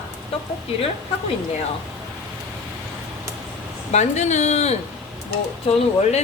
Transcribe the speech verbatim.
떡볶이를 하고 있네요. 만두는 뭐 저는 원래